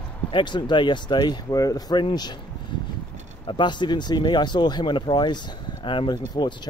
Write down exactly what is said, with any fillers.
Excellent day yesterday. We're at the Fringe. Uh, Basti didn't see me. I saw him win a prize, and we're looking forward to checking